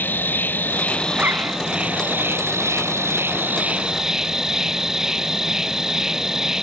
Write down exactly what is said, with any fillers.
(no speech)